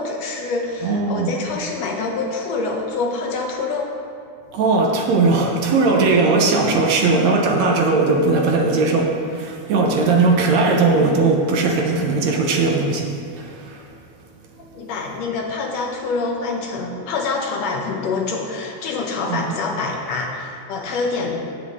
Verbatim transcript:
或者是我在超市买到过兔肉，做泡椒兔肉。哦，兔肉，兔肉这个我小时候吃过，但我长大之后我就不太不太能接受，因为我觉得那种可爱的动物都不是很很能接受吃这种东西。你把那个泡椒兔肉换成泡椒炒法有很多种，这种炒法比较百搭，呃，它有点